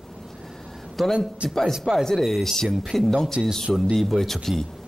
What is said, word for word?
当然一摆一摆，这个成品拢真顺利卖出去。